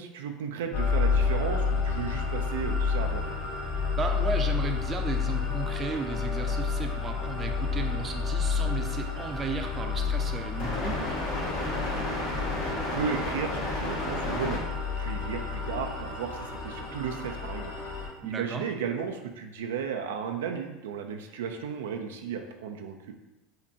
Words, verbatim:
Si tu veux concrète de faire la différence ou tu veux juste passer euh, tout ça à plat? Bah ouais, j'aimerais bien des exemples concrets ou des exercices tu sais, pour apprendre à écouter mon ressenti sans me laisser envahir par le stress euh, non plus. Tu peux écrire sur ce que tu veux lire plus tard pour voir si c'était surtout le stress par exemple. D'accord. Imaginez également ce que tu dirais à un ami dans la même situation, ouais, aussi à prendre du recul.